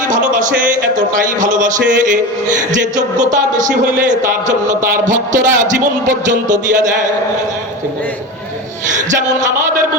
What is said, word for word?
ভালোবাসে, এতটাই ভালোবাসে যে যোগ্যতা বেশি হইলে তার জন্য তার ভক্তরা জীবন পর্যন্ত দিয়ে দেয়। যেমন আমাদের